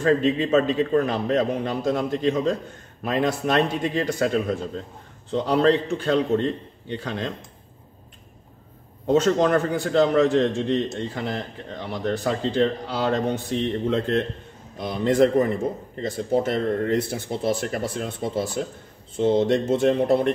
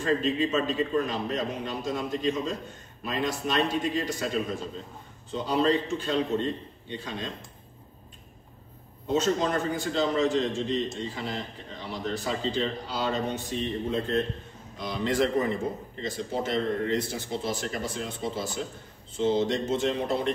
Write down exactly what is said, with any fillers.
Five degree পার decade করে নামবে এবং নামতে নামতে কী হবে মাইনাস নাইনটিতে গিয়ে এটা সেটেল হয়ে যাবে। সো আমরা একটু খেয়াল করি এখানে অবশ্যই কর্নার ফ্রিকোয়েন্সিটা আমরা যে যদি এইখানে আমাদের সার্কিটের আর এবং সি এগুলোকে মেজার করে নিব, ঠিক আছে, পটের রেজিস্ট্যান্স কত আছে, ক্যাপাসিট্যান্স কত আছে। সো দেখবো যে মোটামুটি